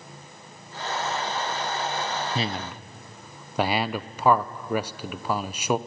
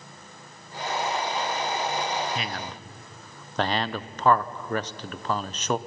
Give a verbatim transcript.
Hang on. The hand of Park rested upon his shoulder.